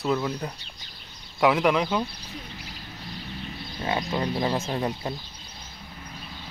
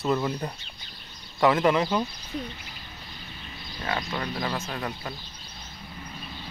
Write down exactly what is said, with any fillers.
Súper bonita. ¿Está bonita, no, hijo? Sí. Ya, todo el de la plaza de Taltal.